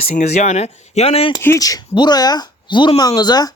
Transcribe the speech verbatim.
Yani yani hiç buraya vurmanıza